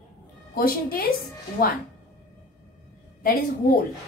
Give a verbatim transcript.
Quotient is one. That is whole.